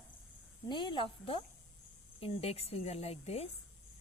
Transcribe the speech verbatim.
nail of the index finger like this.